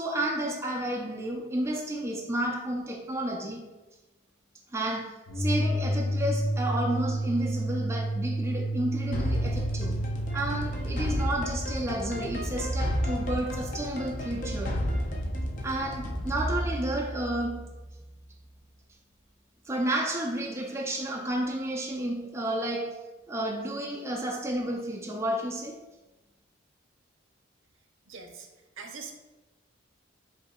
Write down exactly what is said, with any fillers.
So, and that's why I believe investing in smart home technology and saving effortless are almost invisible but de- incredibly effective. And it is not just a luxury, it's a step toward sustainable future. And not only that, uh, for natural breath reflection or continuation in uh, like uh, doing a sustainable future. What you say? Yes, as you